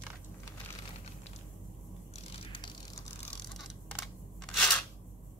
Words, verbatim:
(no speech)